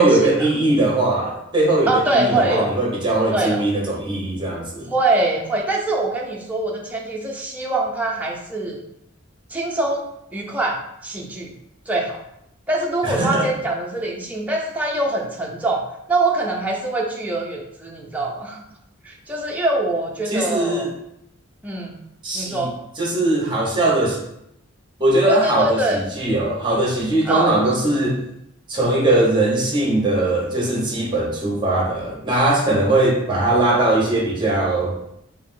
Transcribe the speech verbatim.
有个意义的话，背后有个意义的话，你会比较会注意那种意义这样子。会会，但是我跟你说，我的前提是希望它还是轻松、愉快、喜剧最好。但是如果他今天讲的是灵性，但是它又很沉重，那我可能还是会拒而远之，你知道吗？就是因为我觉得，其实，嗯，你说，就是好笑的，我觉得好的喜剧哦，好的喜剧通常都是从一个人性的就是基本出发的，那他可能会把它拉到一些比较